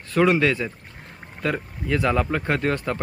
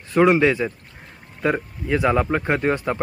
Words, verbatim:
सोडून द्यायचं आहे. तर हे झालं आपलं खत व्यवस्थापन.